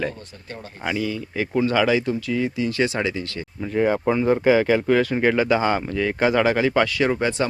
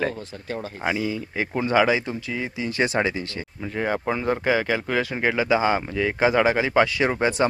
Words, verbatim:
आणि एकूण झाडं ही तुमची तीनशे साडेतीनशे, म्हणजे आपण जर कॅल्क्युलेशन केलं दहा म्हणजे एका झाडाखाली पाचशे रुपयाचा